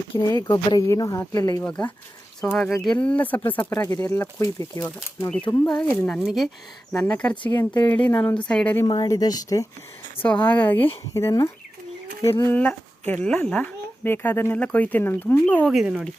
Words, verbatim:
ಅದಕ್ಕೆ ಗೊಬ್ಬರ ಏನೂ ಹಾಕಲಿಲ್ಲ ಇವಾಗ. ಸೊ ಹಾಗಾಗಿ ಎಲ್ಲ ಸಪ್ರ ಸಪ್ರಾಗಿದೆ, ಎಲ್ಲ ಕುಯ್ಬೇಕು ಇವಾಗ. ನೋಡಿ ತುಂಬ ಆಗಿದೆ ನನಗೆ, ನನ್ನ ಖರ್ಚಿಗೆ ಅಂತೇಳಿ ನಾನೊಂದು ಸೈಡಲ್ಲಿ ಮಾಡಿದಷ್ಟೇ. ಸೊ ಹಾಗಾಗಿ ಇದನ್ನು ಎಲ್ಲ ಎಲ್ಲ ಅಲ್ಲ ಬೇಕಾದನ್ನೆಲ್ಲ ಕೊಯ್ತೇನೆ ನಾನು. ತುಂಬ ಹೋಗಿದೆ ನೋಡಿ,